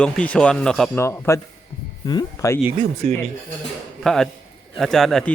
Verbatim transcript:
หลวงพี่ชวนเนาะครับเนาะพระหืมไผอีกลืมซื้อนี่พระอาจารย์อธิ